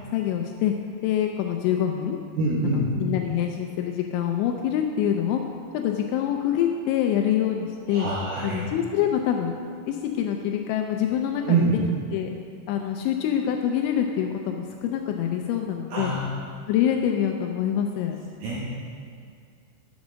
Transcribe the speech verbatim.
作業して、で、このじゅうごふん、うんうんあの、みんなに返信する時間を設けるっていうのを、ちょっと時間を区切ってやるようにして、あの、そうすれば多分、意識の切り替えも自分の中でできて、あの、集中力が途切れるっていうことも少なくなりそうなので、取り入れてみようと思います。ね。